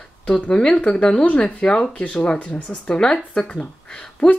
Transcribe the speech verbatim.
тот момент, когда нужно фиалки желательно составлять с окна. Пусть